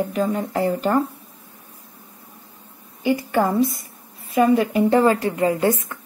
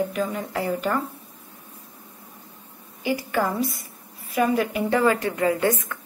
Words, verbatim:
abdominal aorta. It comes from the intervertebral disc